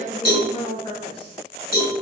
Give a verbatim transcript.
and do it for a purpose.